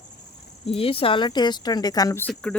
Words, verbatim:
ఇవి చాలా టేస్ట్ అండి కనుప చిక్కుడు.